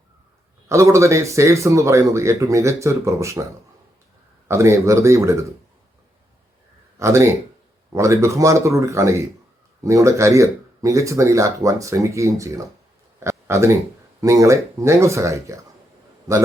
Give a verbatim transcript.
അതുകൊണ്ട് തന്നെ സെയിൽസ് എന്ന് പറയുന്നത് ഏറ്റവും മികച്ച ഒരു പ്രൊഫഷനാണ്. അതിനെ വെറുതെ വിടരുത്. അതിനെ വളരെ ബഹുമാനത്തോടുകൂടി കാണുകയും നിങ്ങളുടെ കരിയർ മികച്ച നിലയിലാക്കുവാൻ ശ്രമിക്കുകയും ചെയ്യണം. അതിന് നിങ്ങളെ ഞങ്ങൾ സഹായിക്കാം.